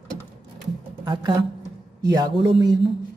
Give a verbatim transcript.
acá y hago lo mismo